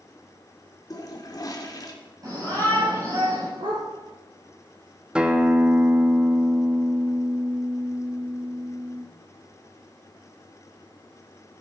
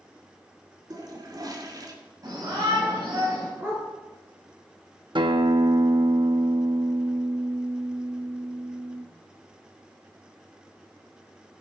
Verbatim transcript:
(no speech)